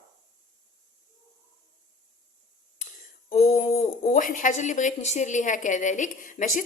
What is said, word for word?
وواحد الحاجه اللي بغيت نشير ليها كذلك، ماشي